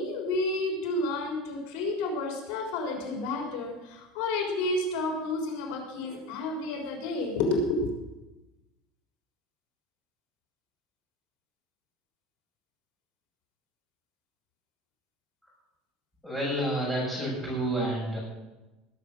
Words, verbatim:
We to learn to treat our stuff a little better, or at least stop losing our keys every other day. Well, uh, that's uh, true, and